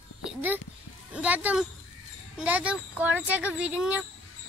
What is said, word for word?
ഇത് ഇതിനകത്തും ഇതിനകത്ത് കുറച്ചൊക്കെ വിരിഞ്ഞു